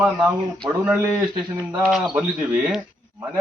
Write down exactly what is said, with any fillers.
ನಾವು ಬಡವನಹಳ್ಳಿ ಸ್ಟೇಷನ್ ಇಂದ ಬಂದಿದ್ದೀವಿ.